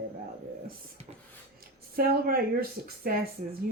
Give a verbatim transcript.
about this. Celebrate your successes. You